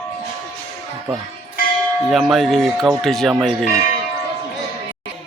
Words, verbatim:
पहा या मायदेवी, कवठ्याची या मायदेवी.